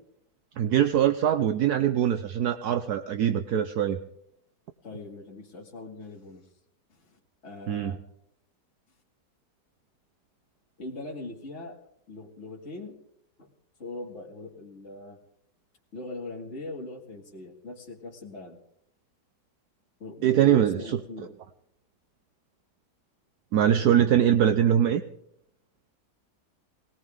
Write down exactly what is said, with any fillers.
اديله سؤال صعب واديني عليه بونص عشان اعرف اجيبك كده شويه. طيب مش هديك سؤال صعب اديني عليه بونص. آه... امم ايه البلد اللي فيها لغ- لغتين في اوروبا، ال- اللغه الهولنديه واللغه الفرنسيه في نفس في نفس البلد، ايه تاني من ونفس الصوت؟ اللغه. معلش قول لي تاني، ايه البلدين اللي هم ايه؟